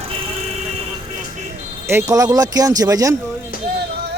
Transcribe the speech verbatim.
এই কলাগুলা কে আনছে ভাইজান?